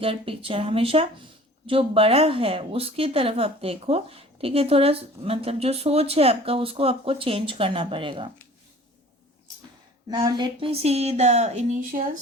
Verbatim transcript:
गर्ड picture हमेशा जो बड़ा है उसकी तरफ आप देखो, ठीक है। थोड़ा मतलब जो सोच है आपका उसको आपको चेंज करना पड़ेगा। Now let me see the initials